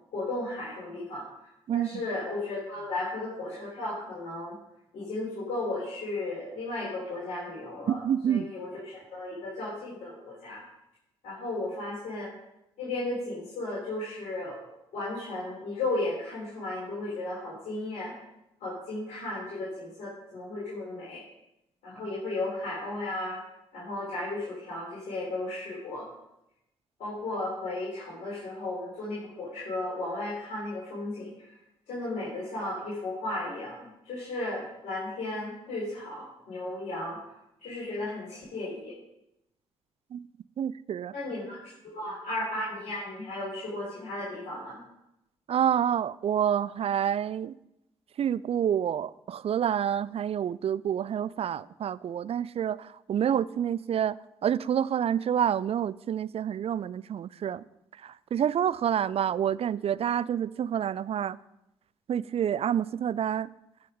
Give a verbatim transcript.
活动海这种地方，但嗯。是我觉得来回的火车票可能已经足够我去另外一个国家旅游了，所嗯嗯。以我就选择了一个较近的国家。然后我发现那边的景色就是完全你肉眼看出来，你都会觉得好惊艳、好惊叹，这个景色怎么会这么美？然后也会有海鸥呀，然后炸鱼薯条这些也都试过。包括回城的时候，我们坐那个火车往外看那个风景，真的美得像一幅画一样，就是蓝天、绿草、牛羊，就是觉得很惬意。确实。那你呢？除了阿尔巴尼亚，你还有去过其他的地方吗？啊，我还去过荷兰，还有德国，还有法法国，但是我没有去那些，而且除了荷兰之外，我没有去那些很热门的城市。就先说说荷兰吧，我感觉大家就是去荷兰的话，会去阿姆斯特丹。